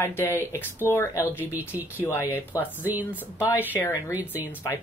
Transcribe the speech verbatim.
Day, explore L G B T Q I A plus zines, buy, share, and read zines by